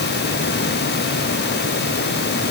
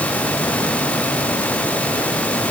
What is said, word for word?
(no speech)